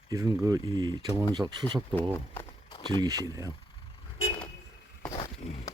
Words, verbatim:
이런 그 이 정원석 수석도 즐기시네요.